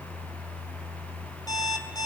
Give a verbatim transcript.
(no speech)